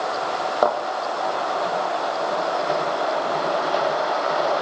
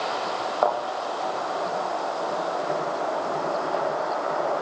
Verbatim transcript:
(no speech)